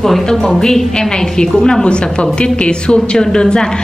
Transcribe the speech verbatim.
Với tông màu ghi, em này thì cũng là một sản phẩm thiết kế suông trơn đơn giản